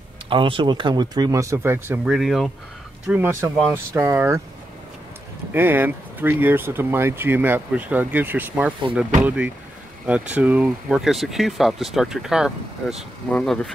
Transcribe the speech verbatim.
Also will come with three months of X M radio, three months of OnStar, and three years of the MyGM app, which uh, gives your smartphone the ability uh, to work as a key fob to start your car, as one of the